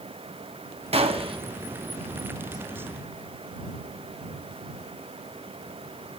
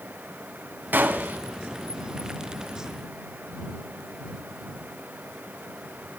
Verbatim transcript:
(no speech)